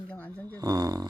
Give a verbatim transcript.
안경 안 잠겨서. 어.